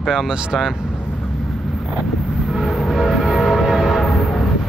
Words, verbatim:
bound this time.